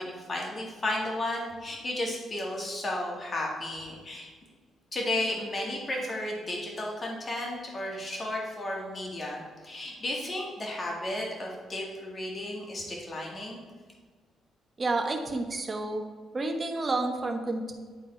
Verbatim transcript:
you finally find the one, you just feel so happy. Today, many prefer digital content or short form media. Do you think the habit of deep reading is declining? Yeah, I think so. Reading long form